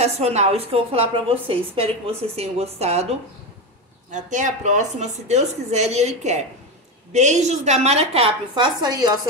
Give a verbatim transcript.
Sensacional isso que eu vou falar pra vocês. Espero que vocês tenham gostado. Até a próxima, se Deus quiser e Ele quer. Beijos da Maracap. Faça aí, ó.